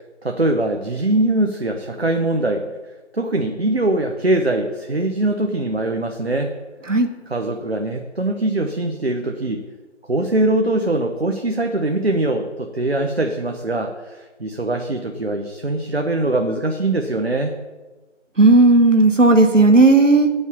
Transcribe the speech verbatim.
例えば時事ニュースや社会問題、特に医療や経済、政治の時に迷いますね。はい。家族がネットの記事を信じている時、厚生労働省の公式サイトで見てみようと提案したりしますが、忙しい時は一緒に調べるのが難しいんですよね。うーん、そうですよね。